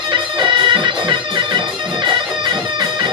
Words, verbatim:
(no speech)